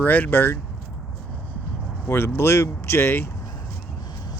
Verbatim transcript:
Redbird or the blue jay.